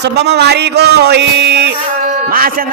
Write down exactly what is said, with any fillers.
సుబ్బమ్మ వారి కోయి మా